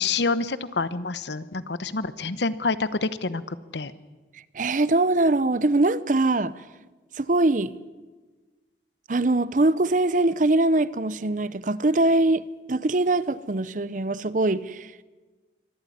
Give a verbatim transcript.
しいお店とかあります？なんか私まだ全然開拓できてなくって。ええ、どうだろう。でもなんか、すごい、あの、東横先生に限らないかもしれないで、学大学芸大学の周辺はすごい